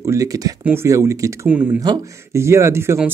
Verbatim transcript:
واللي كيتحكموا فيها واللي كيتكونوا منها هي لا ديفيرونس